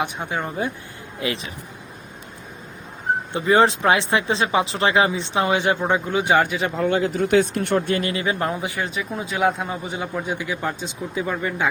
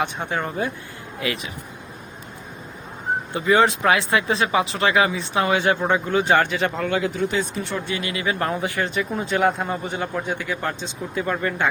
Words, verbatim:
পাঁচ হাতের হবে এই যে। তো ভিউয়ার্স প্রাইস থাকতেছে পাঁচশো টাকা, মিস না হয়ে যায় প্রোডাক্টগুলো। যার যেটা ভালো লাগে দ্রুত স্ক্রিনশট দিয়ে নিয়ে নেবেন। বাংলাদেশের যে কোনো জেলা থানা উপজেলা পর্যায়ে থেকে পারচেস করতে পারবেন।